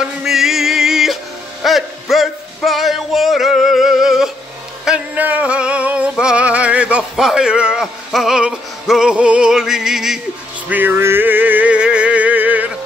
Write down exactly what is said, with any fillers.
on me at birth by water, and now by the fire of the Holy Spirit.